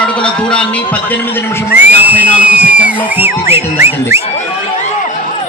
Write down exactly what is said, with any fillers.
అడుగుల దూరాన్ని పద్దెనిమిది నిమిషముల యాభై నాలుగు సెకండ్లో పూర్తి చేయడం జరిగింది.